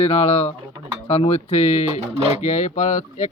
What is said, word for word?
ਦੇ ਨਾਲ ਸਾਨੂੰ ਇੱਥੇ ਲੈ ਕੇ ਆਏ, ਪਰ ਇੱਕ